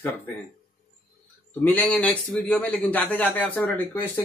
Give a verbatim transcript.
करते हैं। तो मिलेंगे नेक्स्ट वीडियो में, लेकिन जाते जाते आपसे मेरा रिक्वेस्ट है